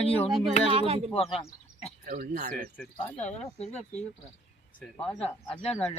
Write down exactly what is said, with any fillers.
அதான்